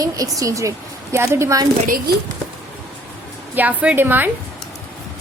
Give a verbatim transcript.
exchange rate, या तो demand बढ़ेगी या फिर डिमांड